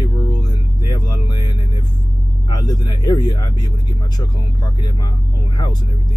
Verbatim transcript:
rural and they have a lot of land, and if I lived in that area, I'd be able to get my truck home, park it at my own house and everything.